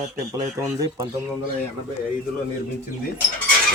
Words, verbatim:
Temple అయితే ఉంది. పంతొమ్మిది వందల ఎనభై ఐదులో నిర్మించింది.